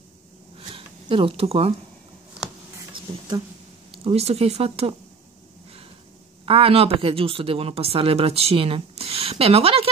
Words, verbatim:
è rotto qua. Aspetta, ho visto che hai fatto, ah no, perché è giusto, devono passare le braccine. Beh, ma guarda che